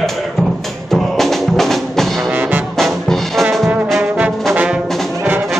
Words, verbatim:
(no speech)